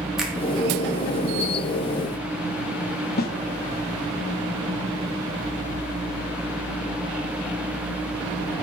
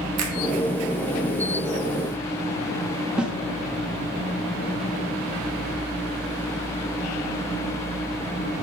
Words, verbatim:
(no speech)